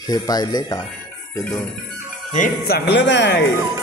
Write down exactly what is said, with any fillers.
हे पाहिले का? हे दोन हे चांगलं नाही.